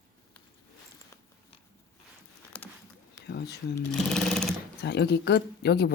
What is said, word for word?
펴주는. 자, 여기 끝, 여기